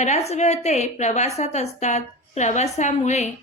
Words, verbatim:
बराच वेळ ते प्रवासात असतात. प्रवासामुळे